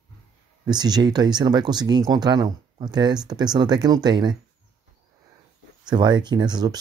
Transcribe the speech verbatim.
Desse jeito aí você não vai conseguir encontrar não. Até, você tá pensando até que não tem, né? Você vai aqui nessas opções.